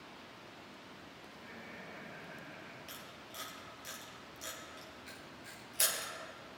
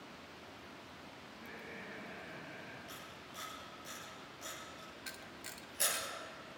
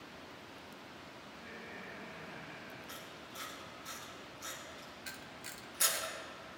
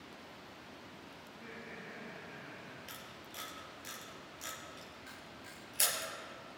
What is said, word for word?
(no speech)